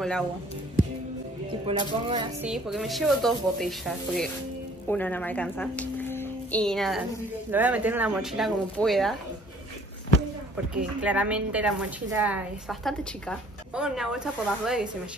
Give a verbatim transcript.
el agua. Tipo la pongo así, porque me llevo dos botellas, porque una no me alcanza. Y nada, lo voy a meter en la mochila como pueda, porque claramente la mochila es bastante chica. Pongo una bolsa por las dudas que se me